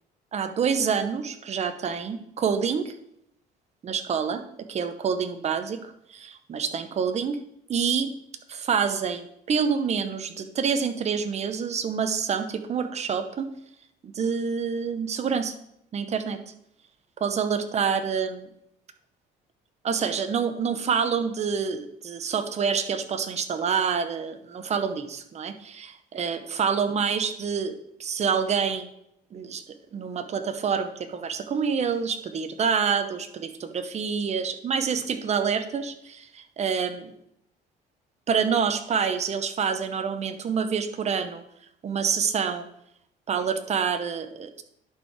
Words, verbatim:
Há dois anos que já tem coding na escola, aquele coding básico, mas tem coding, e fazem pelo menos de três em três meses uma sessão, tipo um workshop de, de segurança na internet. Podes alertar, ou seja, não, não falam de, de softwares que eles possam instalar, não falam disso, não é? Uh, falam mais de se alguém numa plataforma ter conversa com eles, pedir dados, pedir fotografias, mais esse tipo de alertas. Uh, para nós pais, eles fazem normalmente uma vez por ano uma sessão para alertar